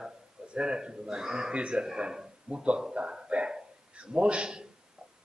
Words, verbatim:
az Eretudományi Intézetben mutatták be. És most